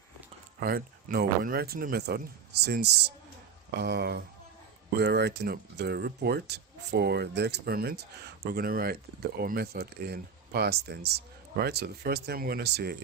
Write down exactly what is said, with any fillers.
Alright, now when writing the method, since uh, we are writing up the report for the experiment, we're going to write the our method in past tense. Right, so the first thing I'm going to say